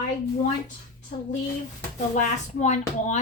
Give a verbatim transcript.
I want to leave the last one on.